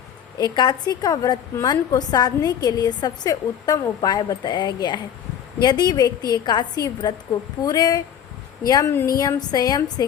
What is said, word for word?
एकादशी का व्रत मन को साधने के लिए सबसे उत्तम उपाय बताया गया है। यदि व्यक्ति एकादशी व्रत को पूरे यम नियम संयम से